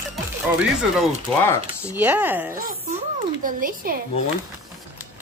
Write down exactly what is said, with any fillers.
Oh, these are those blocks. Yes. Mmm, delicious. Want one?